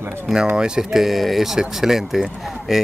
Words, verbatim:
No, es, este, es excelente. Eh,